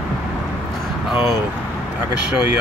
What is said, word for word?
Oh, I can show you.